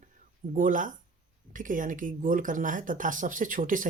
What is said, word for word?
गोला, ठीक है, यानी कि गोल करना है तथा सबसे छोटे